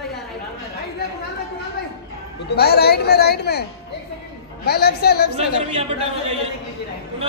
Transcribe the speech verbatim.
भाई राइट में राइट में भाई लेफ्ट से लेफ्ट से